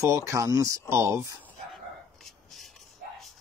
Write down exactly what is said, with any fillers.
four cans of